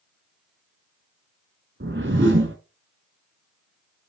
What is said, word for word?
(no speech)